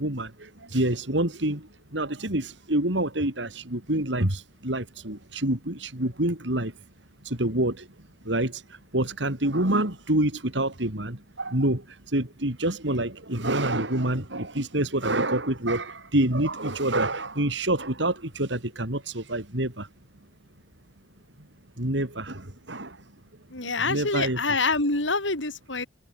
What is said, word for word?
woman, there's one thing. Now the thing is, a woman will tell you that she will bring life, life to, she will bring, she will bring life to the world, right? But can the woman do it without a man? No. So it- it's just more like a man and a woman, a business world and a corporate world. They need each other. In short, without each other, they cannot survive. Never, never, Yeah, never actually, ever. I, I'm loving this point.